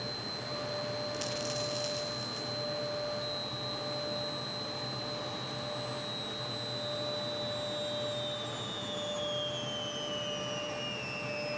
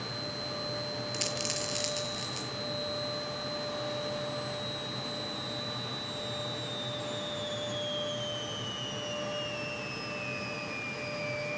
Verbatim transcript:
(no speech)